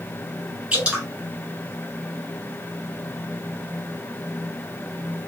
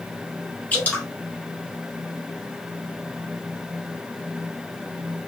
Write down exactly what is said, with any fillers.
(no speech)